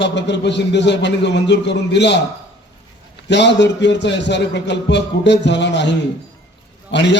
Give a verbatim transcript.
प्रकल्प शिंदे साहेबांनी जो मंजूर करून दिला त्या धर्तीवरचा एस आर ए प्रकल्प कुठेच झाला नाही आणि